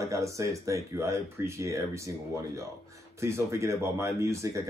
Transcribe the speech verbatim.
I gotta say is thank you. I appreciate every single one of y'all. Please don't forget about my music. I got